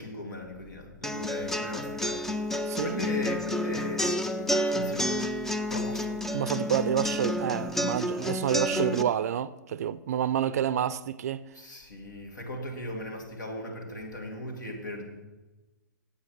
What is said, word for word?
Come la nicotina. Ma tanto poi arriva a sciogliere, eh, ma adesso arriva a sciogliere uguale, no? Cioè tipo, man mano che le mastichi. Sì, fai conto che io me ne masticavo una per trenta minuti e per